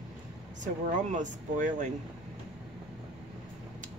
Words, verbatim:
So we're almost boiling.